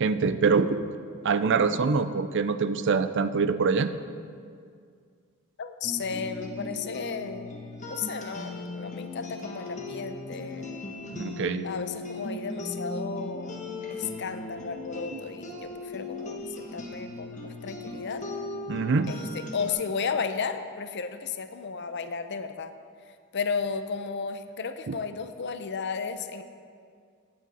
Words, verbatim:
gente, pero ¿alguna razón o por qué no te gusta tanto ir por allá? No sé, me parece, no sé, no, no me encanta como el ambiente. Ok, A veces como hay demasiado escándalo, alboroto y yo prefiero como sentarme con más tranquilidad. ujú, Este, o si voy a bailar, prefiero que sea como a bailar de verdad. Pero como es- creo que como hay dos dualidades en